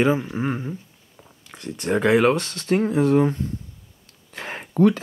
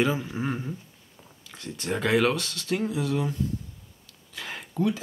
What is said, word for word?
Mhm. Sieht sehr geil aus, das Ding. Also gut,